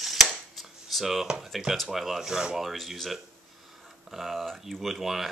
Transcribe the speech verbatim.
So I think that's why a lot of drywallers use it. Uh, you would want to